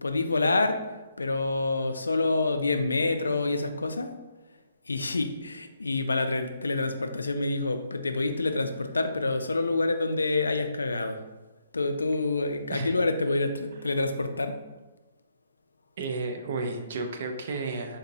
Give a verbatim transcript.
podéis volar, pero solo diez metros y esas cosas. Y, y para la teletransportación me dijo, te podéis teletransportar, pero solo lugares donde hayas cagado. ¿Tú, tú en qué lugares te podrías teletransportar? Eh, uy, yo creo que